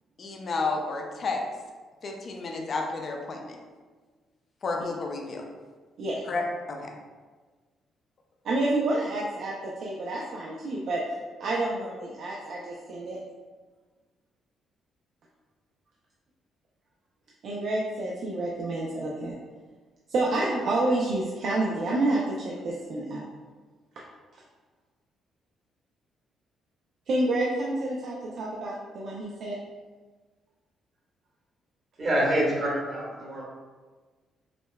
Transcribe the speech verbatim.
email or text fifteen minutes after their appointment for a Google review. Yeah. Correct? Okay. I mean, if you want to ask at the table, that's fine too, but I don't normally ask, I just send it. And Greg says he recommends, okay. So I always use Calendly. I'm going to have to check this one out. Can Greg come to the top to talk about the one he said? Yeah, hey, it's Greg.